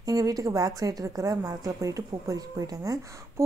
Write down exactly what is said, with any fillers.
எங்கள் வீட்டுக்கு back side இருக்கிற மரத்தில் போயிட்டு பூ பறிக்க போயிட்டேங்க. பூ